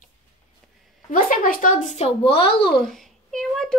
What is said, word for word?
Você gostou do seu bolo? Eu adoro.